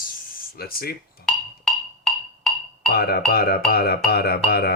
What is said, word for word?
let's see. Para, para, para, para, para.